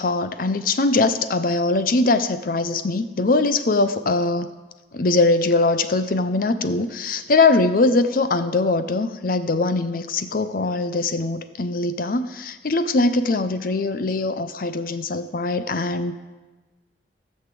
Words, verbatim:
thought. And it's not just a biology that surprises me. The world is full of uh, bizarre geological phenomena too. There are rivers that flow underwater, like the one in Mexico called the Cenote Anglita. It looks like a clouded layer layer of hydrogen sulfide and